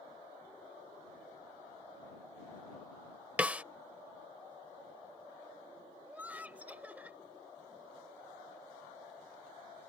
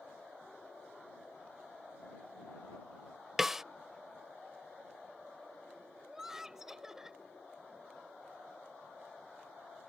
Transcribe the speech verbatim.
(no speech)